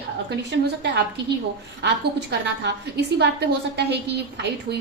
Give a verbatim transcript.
condition हो सकता है आपकी ही हो, आपको कुछ करना था, इसी बात पे हो सकता है कि ये फाइट हुई